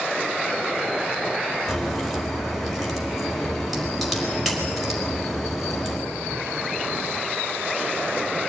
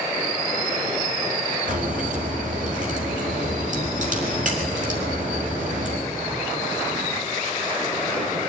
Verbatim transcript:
(no speech)